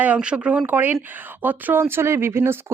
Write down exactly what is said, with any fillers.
অংশগ্রহণ করেন অত্র অঞ্চলের বিভিন্ন স্কুল